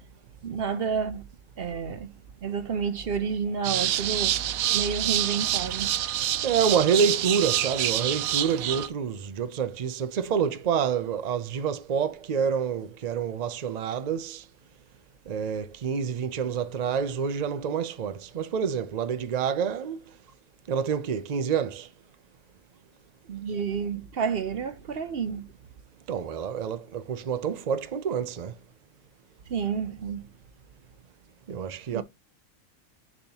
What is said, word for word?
Nada é, exatamente original, é tudo meio reinventado. É uma releitura, sabe? Uma releitura de outros, de outros artistas. É o que você falou, tipo, ah, as divas pop que eram, que eram ovacionadas é, quinze, vinte anos atrás, hoje já não estão mais fortes. Mas, por exemplo, a Lady Gaga, ela tem o quê? quinze anos? De carreira por aí. Então, ela, ela continua tão forte quanto antes, né? Sim, sim. Eu acho que a-